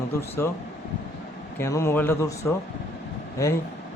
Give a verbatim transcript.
ধরছো কেন? মোবাইলটা ধরছো? এই